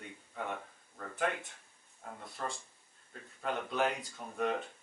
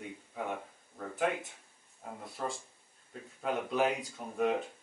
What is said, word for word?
the propeller rotate and the thrust, the propeller blades convert